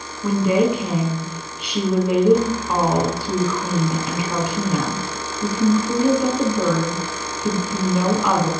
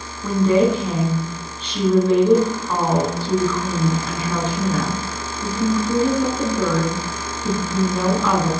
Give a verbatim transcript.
When day came, she related all to the queen and Troutina, who concluded that the bird could be no other